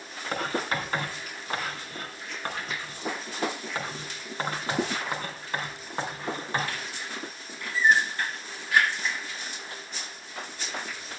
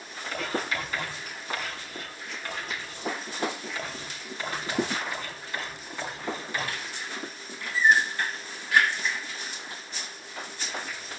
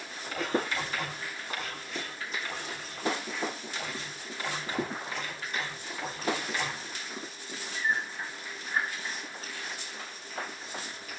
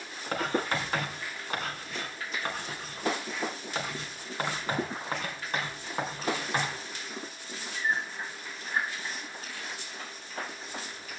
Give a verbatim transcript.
(no speech)